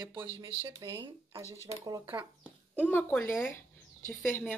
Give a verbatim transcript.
Depois de mexer bem, a gente vai colocar uma colher de fermento